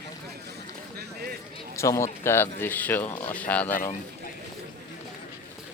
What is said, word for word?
চমৎকার দৃশ্য, অসাধারণ।